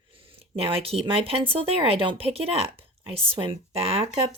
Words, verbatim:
Now I keep my pencil there. I don't pick it up. I swim back up